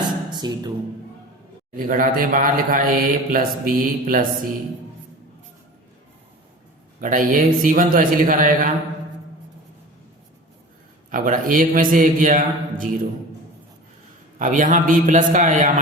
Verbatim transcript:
सी to. घटाते हैं, बाहर लिखा है ए प्लस बी प्लस सी, घटाइए। सी वन तो ऐसे लिखा रहेगा, अब घटा एक में से एक गया जीरो। अब यहाँ बी प्लस का है,